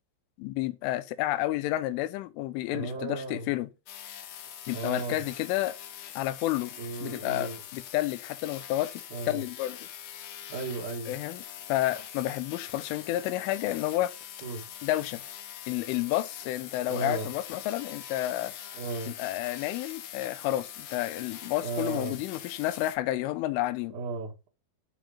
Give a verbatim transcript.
بيبقى ساقع قوي زيادة عن اللازم وبيقلش، متقدرش اه تقفله. بيبقى اه مركزي كده على كله، مم، بتبقى مم. بتتلج حتى لو مش مغطي اه بتتلج برضه. ايوه ايوه. فاهم؟ فما بحبوش خالص. عشان كده تاني حاجة ان هو مم. دوشة. ال- الباص، انت لو قاعد في اه الباص مثلا، انت اه تبقى نايم، آه، خلاص انت الباص كله اه موجودين، مفيش ناس رايحة جاية، هم اللي قاعدين. اه